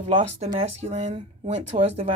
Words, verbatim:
Lost the masculine, went towards divine.